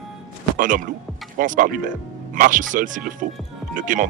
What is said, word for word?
Un homme loup pense par lui-même, marche seul s'il le faut, ne quémande